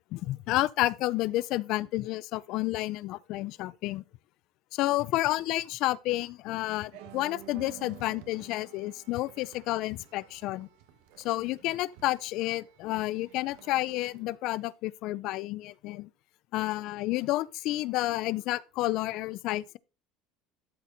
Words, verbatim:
I'll tackle the disadvantages of online and offline shopping. So, for online shopping, uh, one of the disadvantages is no physical inspection. So, you cannot touch it, uh, you cannot try it, the product before buying it, and uh, you don't see the exact color or size